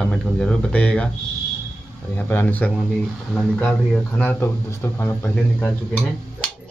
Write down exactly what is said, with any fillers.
Comment में ज़रूर बताइएगा। और यहाँ पर अनुष्का भी खाना निकाल रही है। खाना तो दोस्तों खाना पहले निकाल चुके हैं।